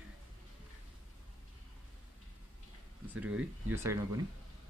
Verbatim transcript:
त्यसरी गरी यो साइडमा पनि